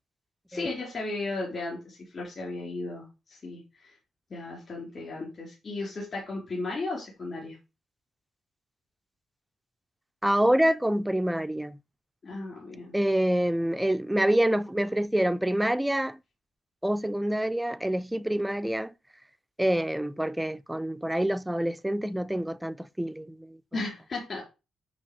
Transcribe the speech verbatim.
Sí, ella se había ido desde antes y Flor se había ido, sí, ya bastante antes. ¿Y usted está con primaria o secundaria? Ahora con primaria. Ah, bien. Eh, el, me, habían, me ofrecieron primaria o secundaria, elegí primaria, eh, porque con, por ahí los adolescentes no tengo tanto feeling. Me